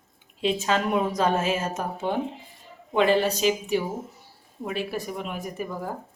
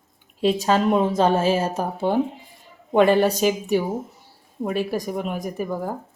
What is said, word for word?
हे छान मळून झालं आहे. आता आपण वड्याला शेप देऊ. वडे कसे बनवायचे ते बघा.